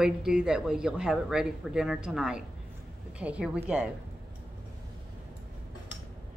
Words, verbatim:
way to do that way you'll have it ready for dinner tonight. Okay, here we go.